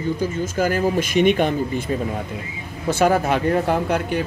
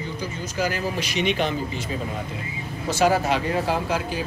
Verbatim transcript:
YouTube use कर रहे हैं वो मशीनी काम बीच में बनवाते हैं, वो सारा धागे का काम करके